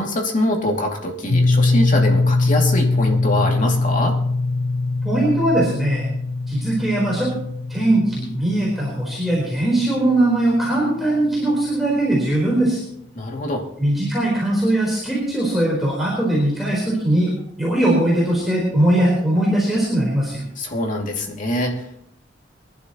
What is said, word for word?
観察ノートを書くとき、初心者でも書きやすいポイントはありますか？ポイントはですね、日付や場所、天気、見えた星や現象の名前を簡単に記録するだけで十分です。なるほど。短い感想やスケッチを添えると、後で見返すときにより思い出として思いや思い出しやすくなりますよ。そうなんですね。